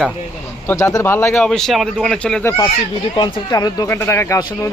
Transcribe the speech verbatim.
তো যাদের ভালো লাগে অবশ্যই আমাদের দোকানে চলে যেতে পারছি বিউটি কনসেপ্টে। আমাদের দোকানটা ঢাকা গাউসিয়া